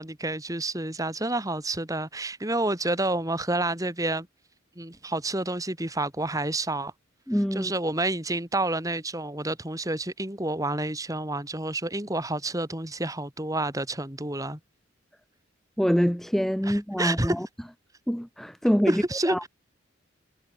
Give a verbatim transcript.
你可以去试一下，真的好吃的。因为我觉得我们荷兰这边，嗯，好吃的东西比法国还少。就嗯是我们已经到了那种我的同学去英国玩了一圈，完之后说英国好吃的东西好多啊的程度了。我的天呐，怎么会这是样？